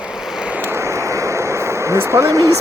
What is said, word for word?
Не спали мені